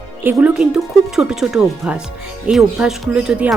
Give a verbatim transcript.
এগুলো কিন্তু খুব ছোট ছোট অভ্যাস। এই অভ্যাসগুলো যদি